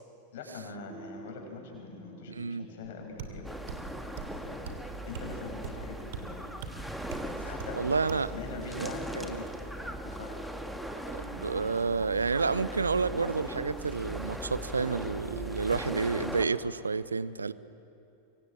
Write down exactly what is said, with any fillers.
لأ، ما أنا ما أنا باقول لك الماتش المُطوشة دي مش هانساها أوي، أوي، أوي. فايتِك كتير للأسف. والله أنا آآ يعني لأ، ممكن أقول لك برضه الحاجات الماتشات فاهم الواحد بيبقى فايقته شويتين تل